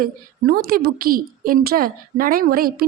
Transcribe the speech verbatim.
நூத்தி புக்கி என்ற நடைமுறை